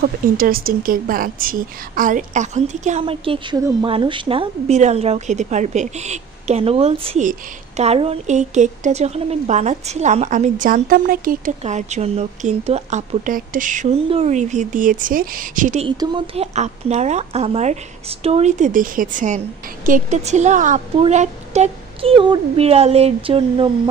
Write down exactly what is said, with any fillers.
খুব interesting cake বানাচ্ছি আর এখন থেকে আমার কেক শুধু মানুষ না বিড়ালরাও খেতে পারবে। কেন বলছি, কারণ এই কেকটা যখন আমি বানাচ্ছিলাম আমি জানতাম না কেকটা কার জন্য, কিন্তু আপুটা একটা সুন্দর রিভিউ দিয়েছে, সেটা ইতিমধ্যে আপনারা আমার স্টোরিতে দেখেছেন। কেকটা ছিল আপুর একটা কিউট বিড়ালের জন্য।